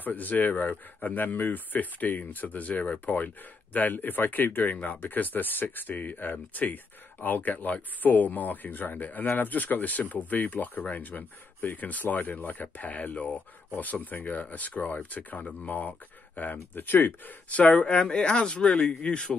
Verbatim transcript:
at zero and then move fifteen to the zero point, then if I keep doing that, because there's sixty um, teeth, I'll get like four markings around it. And then I've just got this simple V-block arrangement that you can slide in like a pen or, or something, a, a scribe, to kind of mark um, the tube. So um, it has really useful